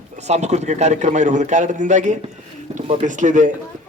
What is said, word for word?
ಸಾಂಸ್ಕೃತಿಕ ಕಾರ್ಯಕ್ರಮ ಇರುವುದು ಕಾರಣದಿಂದಾಗಿ ತುಂಬ ಬಿಸಿಲಿದೆ.